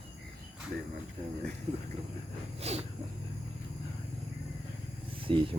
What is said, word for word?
สี่ช